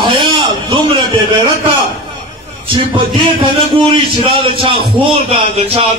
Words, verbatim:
آیا دومره بې غیرته چې په دې ته نه ګوري چې دا د چا خور ده د چا